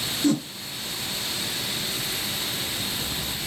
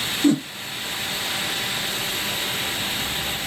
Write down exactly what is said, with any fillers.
(no speech)